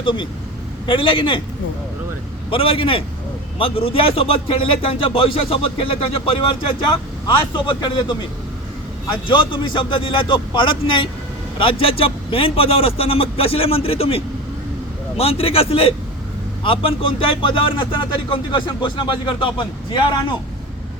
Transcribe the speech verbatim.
तुम्ही खेळले की नाही? बरोबर की नाही? मग हृदयासोबत खेळले, त्यांच्या भविष्यासोबत खेळले, त्यांच्या परिवाराच्या आज सोबत खेळले तुम्ही. आणि जो तुम्ही शब्द दिलाय तो पाळत नाही. राज्याच्या मेन पदावर असताना मग कसले मंत्री तुम्ही? मंत्री कसले? आपण कोणत्याही पदावर नसताना तरी कोणती घोषणाबाजी करतो आपण? जी आर आणू,